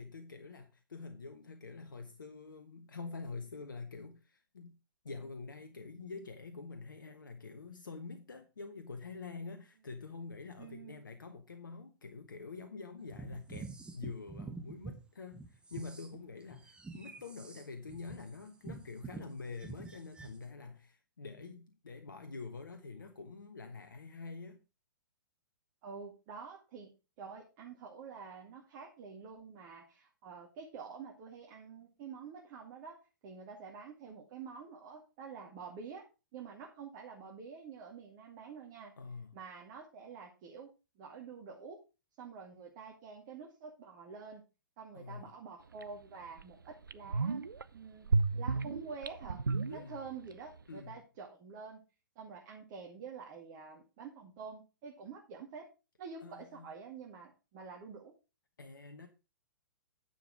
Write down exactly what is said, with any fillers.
thì tôi kiểu là tôi hình dung theo kiểu là hồi xưa, không phải là hồi xưa mà là kiểu dạo gần đây kiểu giới trẻ của mình hay ăn là kiểu xôi mít á, giống như của Thái Lan á, thì tôi không nghĩ là ở Việt Nam lại có một cái món kiểu kiểu giống giống vậy là kẹp dừa vào muối mít ha. Nhưng mà tôi không nghĩ là mít tố nữ, tại vì tôi nhớ là nó nó kiểu khá là mềm á, cho nên thành ra là để để bỏ dừa vào đó thì nó cũng lạ lạ hay hay á. Ừ, đó thì trời ơi, ăn thử là nó khác liền luôn mà. Ờ, cái chỗ mà tôi hay ăn cái món mít hông đó đó thì người ta sẽ bán thêm một cái món nữa đó là bò bía, nhưng mà nó không phải là bò bía như ở miền Nam bán đâu nha, Ờ. mà nó sẽ là kiểu gỏi đu đủ, xong rồi người ta chan cái nước sốt bò lên, xong Ờ. người ta bỏ bò khô và một ít lá ừm, lá húng quế hả, lá thơm gì đó người ta trộn lên, xong rồi ăn kèm với lại à, bánh phồng tôm thì cũng hấp dẫn phết. Nó giống Ờ. gỏi sỏi á nhưng mà mà là đu đủ. À, nó